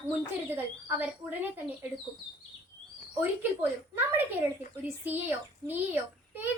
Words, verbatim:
മുൻകരുതലുകൾ അവർ ഉടനെ തന്നെ എടുക്കും. ഒരിക്കൽ പോലും നമ്മുടെ കേരളത്തിൽ ഒരു സി എയോ നീയോ